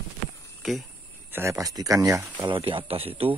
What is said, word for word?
Oke, saya pastikan ya kalau di atas itu